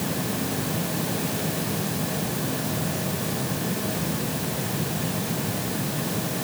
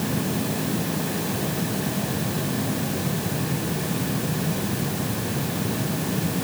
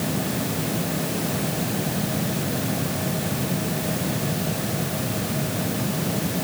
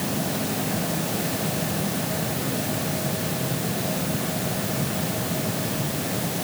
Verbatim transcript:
(no speech)